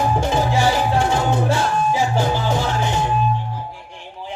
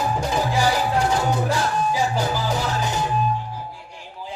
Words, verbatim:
(no speech)